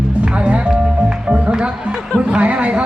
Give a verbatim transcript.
เอาแล้วคุณครับคุณขายอะไรครับ